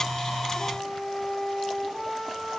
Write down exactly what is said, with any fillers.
(no speech)